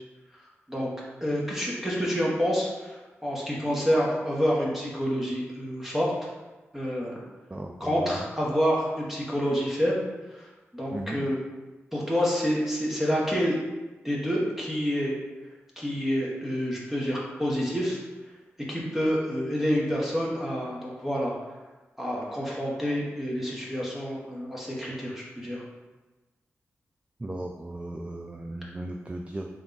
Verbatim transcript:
Donc, heu, que tu qu'est-ce que tu en penses en ce qui concerne avoir une psychologie, heu, forte, heu, Alors, contre heu, avoir une psychologie faible? Donc, mmh heu, pour toi, c'est c'est c'est laquelle des deux qui est qui est, heu, je peux dire positif et qui peut, heu, aider une personne à donc voilà, à confronter, heu, les situations, heu, assez critiques, je peux dire? Alors, heu, je peux dire